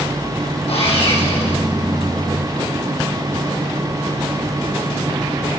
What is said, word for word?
(no speech)